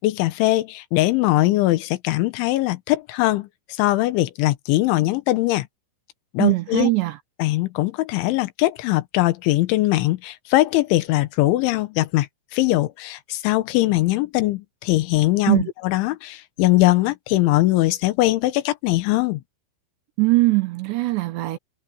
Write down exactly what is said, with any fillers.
đi cà phê để mọi người sẽ cảm thấy là thích hơn so với việc là chỉ ngồi nhắn tin nha. Đôi Ừm, khi á, hay nhỉ? bạn cũng có thể là kết hợp trò chuyện trên mạng với cái việc là rủ rau gặp mặt. Ví dụ, sau khi mà nhắn tin thì hẹn nhau Ừm. đi đâu đó, dần dần á thì mọi người sẽ quen với cái cách này hơn. Ừm, ra là vậy.